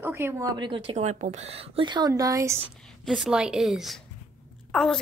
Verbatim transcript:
Okay, well, I'm gonna go take a light bulb. Look how nice this light is. I was